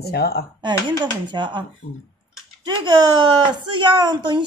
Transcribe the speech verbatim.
强啊，哎，韧度很强啊。嗯，这个四样东